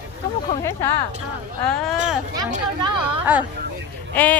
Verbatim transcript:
có một con hết hả? Ờ. Ờ. Ê,